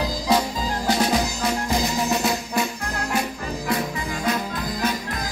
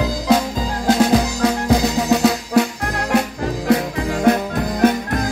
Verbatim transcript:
(no speech)